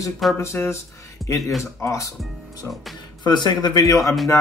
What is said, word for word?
music purposes, it is awesome. So for the sake of the video, I'm not